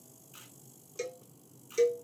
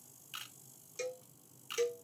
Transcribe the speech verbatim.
(no speech)